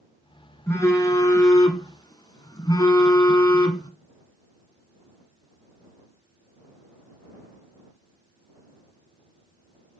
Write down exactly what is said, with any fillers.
(no speech)